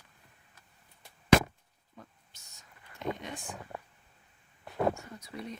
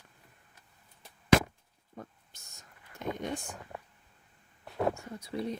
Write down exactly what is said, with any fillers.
Whoops, take this. So it's really